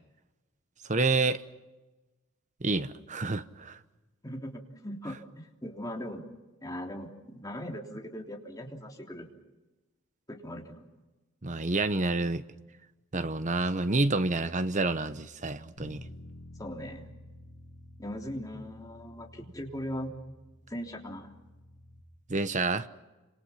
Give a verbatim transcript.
それ、いいな。まあでも、いやーでも、長い間続けてるとやっぱ嫌気さしてくる時もあるけどね。まあ嫌になるだろうな。まあニートみたいな感じだろうな、実際、本当に。そうね。いや、むずいなー。まあ結局俺は前者かな。前者